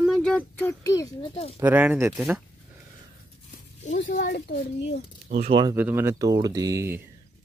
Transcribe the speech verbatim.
जो छोटी है इसमें तो फिर रहने देते ना। उस वाले तोड़ लियो। उस वाले पे तो मैंने तोड़ दी।